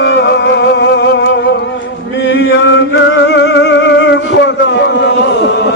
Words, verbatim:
میان خدا